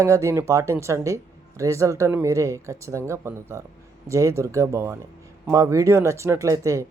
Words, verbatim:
దీన్ని పాటించండి, రిజల్ట్ని మీరే ఖచ్చితంగా పొందుతారు. జై దుర్గా భవాని. మా వీడియో నచ్చినట్లయితే